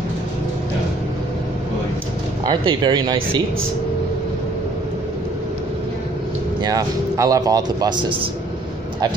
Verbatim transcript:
Aren't they very nice seats? Yeah, I love all the buses. I've